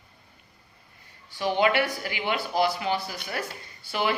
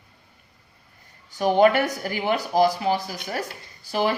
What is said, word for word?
So what is reverse osmosis is? So